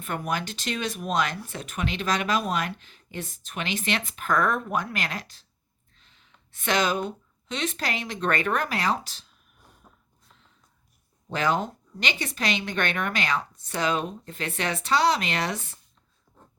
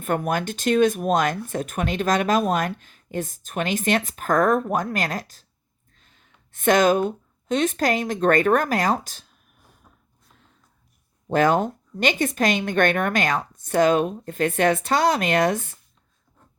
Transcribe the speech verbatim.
from one to two is one. So twenty divided by one is twenty cents per one minute. So who's paying the greater amount? Well, Nick is paying the greater amount. So if it says Tom is,